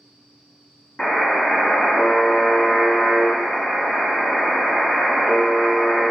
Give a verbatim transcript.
(no speech)